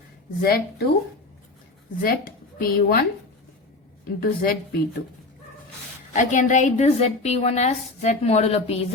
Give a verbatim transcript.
Z two Z P one into Z P two. I can write this Z P one as Z modulo P.